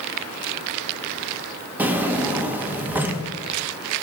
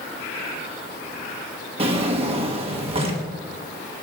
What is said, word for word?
(no speech)